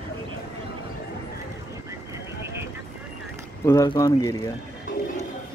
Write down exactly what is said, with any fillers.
उधर कौन गिर गया?